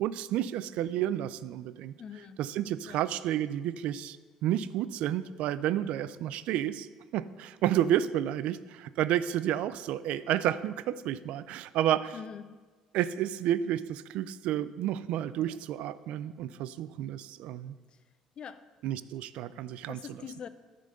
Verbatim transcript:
und es nicht eskalieren lassen unbedingt. Mhm. Das sind jetzt Ratschläge, die wirklich nicht gut sind, weil wenn du da erstmal stehst und du wirst beleidigt, dann denkst du dir auch so, ey, Alter, du kannst mich mal. Aber mhm. es ist wirklich das Klügste, nochmal durchzuatmen und versuchen, es ähm, ja. nicht so stark an sich ranzulassen. Diese